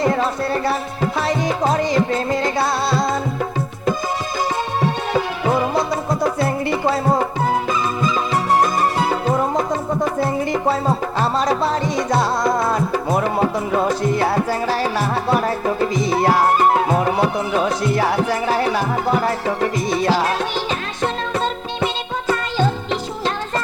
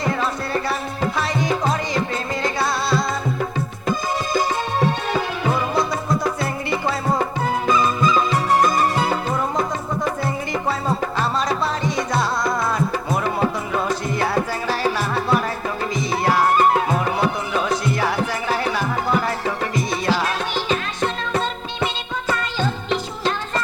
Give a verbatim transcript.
রসের গান হাইরি করে প্রেমের গান তোর মতন কত চেংড়ি কয় মুখ তোর মতন কত চেংড়ি কয় মুখ আমার বাড়ি যান মোর মতন রসিয়া চেংড়ায় না করায় তোকে বিয়া মোর মতন রসিয়া চেংড়ায় না করায় তোকে বিয়া।